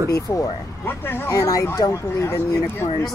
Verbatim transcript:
before, and I don't believe in unicorns.